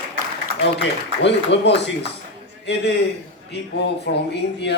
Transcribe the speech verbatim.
Okay, one, one more thing. Any people from India